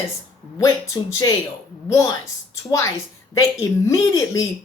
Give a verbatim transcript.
went to jail once, twice, they immediately